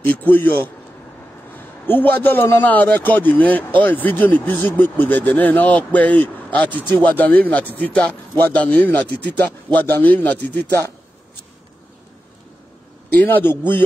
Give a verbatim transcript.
Ikweyo. Uwadolo na record me o video ni busy gbe pe de na o pe atiti wadame na titita wadame na titita wadame na titita ina do